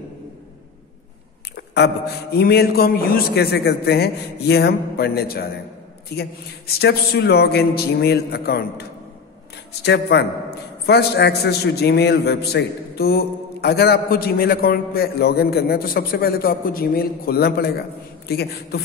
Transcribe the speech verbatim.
अब ईमेल को हम यूज कैसे करते हैं ये हम पढ़ने चाह रहे हैं, ठीक है। Steps to log in Gmail account. Step one, first access to Gmail website. तो अगर आपको जीमेल अकाउंट पे लॉग इन करना है तो सबसे पहले तो आपको जीमेल खोलना पड़ेगा, ठीक है। तो